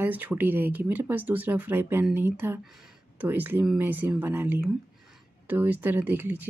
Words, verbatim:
Size छोटी रहेगी। मेरे पास दूसरा फ्राई पैन नहीं था तो इसलिए मैं इसी में बना ली हूँ। तो इस तरह देख लीजिए।